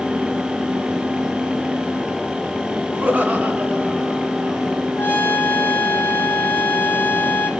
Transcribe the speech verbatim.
(no speech)